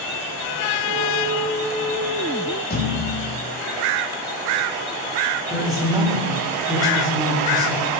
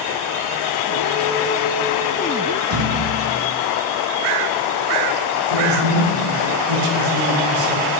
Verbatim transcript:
What is the meaning of P T S D in Brazil?